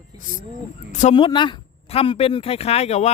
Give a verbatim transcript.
สมมุตินะทำเป็นคล้ายๆกับว่า